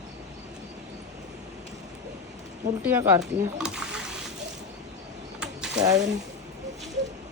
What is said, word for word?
ਉਲਟੀਆਂ ਕਰਤੀਆਂ ਸ਼ਾਇਦ ਨੇ